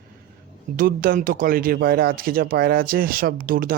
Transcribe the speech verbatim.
দুর্দান্ত কোয়ালিটির পায়রা। আজকে যা পায়রা আছে সব দুর্দান্ত।